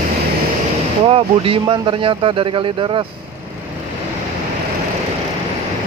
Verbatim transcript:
Wah, Budiman ternyata dari Kalideres.